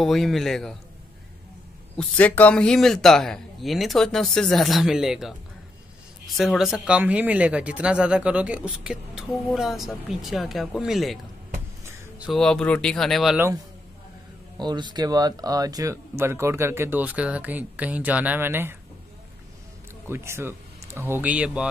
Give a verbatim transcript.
वही मिलेगा, उससे कम ही मिलता है। ये नहीं सोचना उससे ज्यादा मिलेगा, उससे थोड़ा सा कम ही मिलेगा। जितना ज्यादा करोगे उसके थोड़ा सा पीछे आके आपको मिलेगा। सो so, अब रोटी खाने वाला हूँ और उसके बाद आज वर्कआउट करके दोस्त के साथ कहीं कहीं जाना है। मैंने कुछ हो गई है बात।